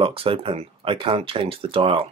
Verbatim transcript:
box open. I can't change the dial.